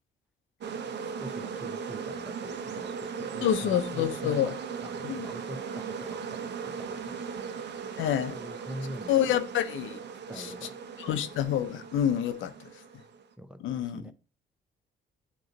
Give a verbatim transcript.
そうそうそうそう。ええ。そこをやっぱり主張した方が、うん、良かったですね。よかっうん。たですね。